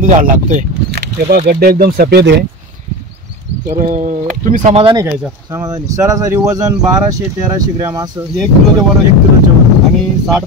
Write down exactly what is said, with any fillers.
झाड लागतोय हे बघा, गड्डे एकदम सफेद आहे. तर तुम्ही समाधानी घ्यायचा? समाधानी. सरासरी वजन बाराशे तेराशे ग्रॅम असं, एक किलोच्या वर एक किलोच्या वर आणि साठ